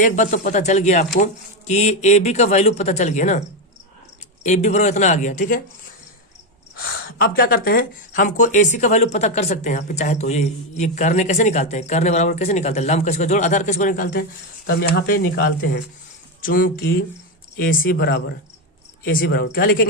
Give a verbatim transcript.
एक बात तो पता चल गया आपको कि ए बी का वैल्यू पता चल गया ना, ए बी बराबर इतना आ गया, ठीक है। अब क्या करते हैं, हमको ए सी का वैल्यू पता कर सकते हैं यहाँ पे चाहे तो। ये ये करने कैसे निकालते हैं, करने बराबर कैसे निकालते हैं, लंब कसको जोड़ आधार कसको निकालते हैं, तो हम यहाँ पे निकालते हैं। चूंकि ए सी बराबर ए सी बराबर क्या लिखेंगे,